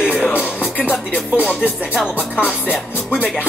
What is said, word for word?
Conducted in form, this is a hell of a concept. We make it